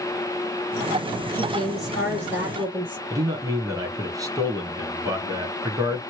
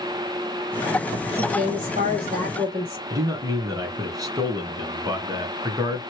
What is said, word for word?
Again, as far as that, they've been... I do not mean that I could have stolen them, but uh, regard